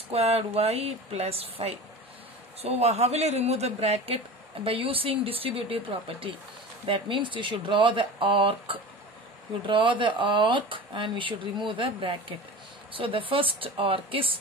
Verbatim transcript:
squared y plus five. So how will you remove the bracket? By using distributive property. That means you should draw the arc. You draw the arc and we should remove the bracket. So the first arc is